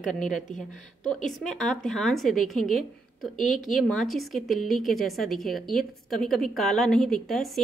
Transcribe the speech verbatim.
करनी रहती है। तो इसमें आप ध्यान से देखेंगे तो एक ये माचिस के तिल्ली के जैसा दिखेगा, ये कभी कभी काला नहीं दिखता है,